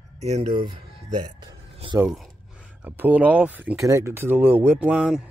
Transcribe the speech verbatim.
end of that. So I pull it off and connect it to the little whip line.